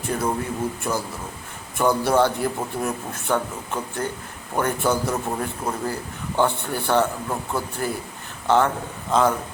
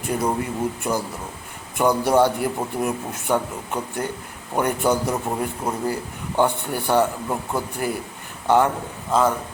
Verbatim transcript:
হচ্ছে রবিবুধ চন্দ্র। চন্দ্র আজকে প্রথমে পুষ্যা নক্ষত্রে, পরে চন্দ্র প্রবেশ করবে অশ্লেষা নক্ষত্রে। আর আর